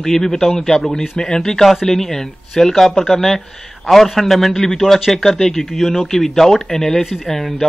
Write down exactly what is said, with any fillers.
ये भी बताऊंगा कि आप लोगों ने इसमें एंट्री कहाँ से लेनी है, सेल कहाँ पर करना है, और फंडामेंटली भी थोड़ा चेक करते हैं क्योंकि यू नो कि विदाउट एनालिसिस एंड